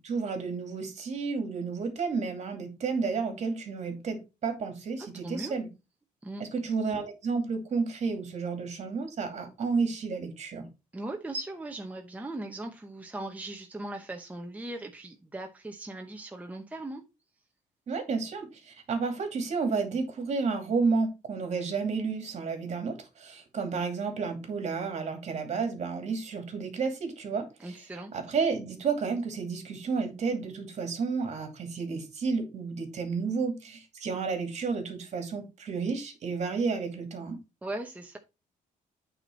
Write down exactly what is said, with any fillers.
t'ouvres à de nouveaux styles ou de nouveaux thèmes même, hein, des thèmes d'ailleurs auxquels tu n'aurais peut-être pas pensé Ah, si tu tant étais mieux. seule. Mmh. Est-ce que tu voudrais un exemple concret où ce genre de changement, ça a enrichi la lecture? Oui, bien sûr, ouais, j'aimerais bien un exemple où ça enrichit justement la façon de lire et puis d'apprécier un livre sur le long terme, hein. Oui, bien sûr. Alors parfois, tu sais, on va découvrir un roman qu'on n'aurait jamais lu sans l'avis d'un autre, comme par exemple un polar, alors qu'à la base, ben, on lit surtout des classiques, tu vois. Excellent. Après, dis-toi quand même que ces discussions, elles t'aident de toute façon à apprécier des styles ou des thèmes nouveaux, ce qui rend la lecture de toute façon plus riche et variée avec le temps, hein. Ouais, c'est ça.